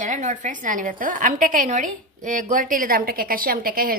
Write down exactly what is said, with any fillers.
ನೋಡಿ ಫ್ರೆಂಡ್ಸ್, ನಾನಿವತ್ತು ಅಮಟೆಕಾಯಿ ನೋಡಿ, ಗೊರಟಿಲಿದ ಅಮಟೆಕಾಯಿ, ಕಸಿ ಅಮಟೆಕಾಯಿ